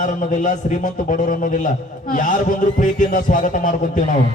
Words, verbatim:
ಅನ್ನೋದಿಲ್ಲ, ಶ್ರೀಮಂತ ಬಡವರು ಅನ್ನೋದಿಲ್ಲ, ಯಾರು ಬಂದ್ರು ಪ್ರೀತಿಯಿಂದ ಸ್ವಾಗತ ಮಾಡ್ಕೊಂತೀವಿ ನಾವು.